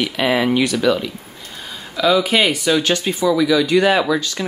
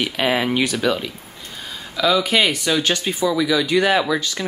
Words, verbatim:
and usability. Okay, so just before we go do that, we're just gonna